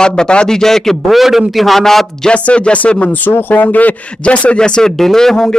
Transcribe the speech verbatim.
बात बता दी जाए कि बोर्ड इम्तिहानात जैसे जैसे मनसूख होंगे, जैसे जैसे डिले होंगे,